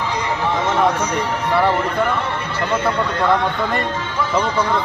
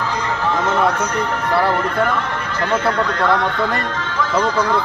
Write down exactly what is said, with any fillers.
जो अच्छा सारा ओडिशार समस्त परामर्श नहीं सब कांग्रेस